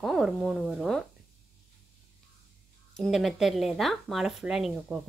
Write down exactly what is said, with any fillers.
பக்கம் ஒரு மூணு வரும். இந்த மெத்தட்லேயே தான் மாலை ஃபுல்லாக நீங்கள் கோக்கணும்.